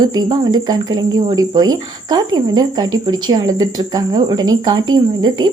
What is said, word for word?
தீபா வந்து கண் கலங்கி ஓடி போய் கார்த்தியை வந்து கட்டி பிடிச்சி அழுதுட்டு இருக்காங்க. உடனே கார்த்தியும் வந்து